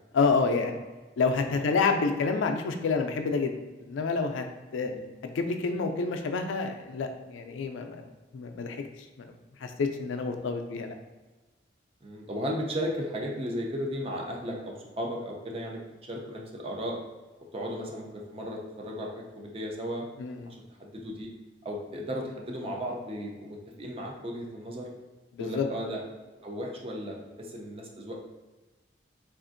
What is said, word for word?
آه، آه، يعني لو هتتلاعب بالكلام ما عنديش مشكلة، أنا باحب ده جدًا، إنّما لو هت هتجيب لي كلمة وكلمة شبهها لأ، يعني إيه ما ما ما ما ضحكتش، ما ما حسّيتش إن أنا مرتبط بيها لأ. إمم، طب وهل بتشارك الحاجات اللي زي كده دي مع أهلك أو صحابك أو كده يعني بتتشاركوا نفس الآراء، وبتقعدوا مثلًا ممكن في مرّة تتفرّجوا على حاجات كوميدية سوا إمم، عشان تحددوا دي، أو تقدروا تحددوا مع بعض يبقوا متفقين معاك في وجهة النظر، يقول لك بالضبط. آه ده أو وِحِش والّا بتحس إن الناس أذواق؟